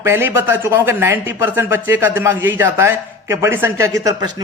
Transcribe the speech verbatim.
पहले ही बता चुका हूं कि नब्बे परसेंट बच्चे का दिमाग यही जाता है कि बड़ी संख्या की तरफ प्रश्न